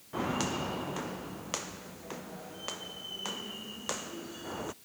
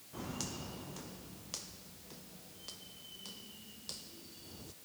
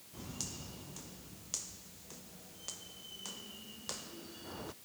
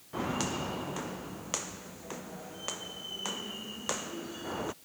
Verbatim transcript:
(no speech)